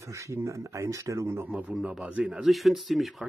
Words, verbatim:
verschiedenen Einstellungen nochmal wunderbar sehen. Also ich finde es ziemlich praktisch.